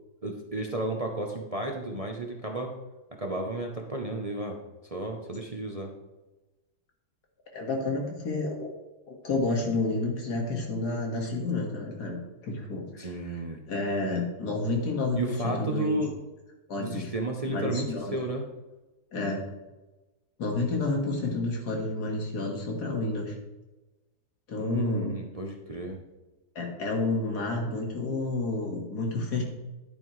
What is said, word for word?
Eu, eu ia instalar algum pacote em Python e tudo mais, e ele acaba, acabava me atrapalhando. Eu, ah, só, só deixei de usar. É bacana porque o que eu gosto do Linux é a questão da, da segurança, né, cara? Que, tipo, Sim. é, noventa e nove E o por cento fato dos do, do códigos sistema ser literalmente seu, maliciosos, né? é, noventa e nove por cento dos códigos maliciosos são para Windows. Então, Hum, pode crer. é, é um mar muito, muito fechado.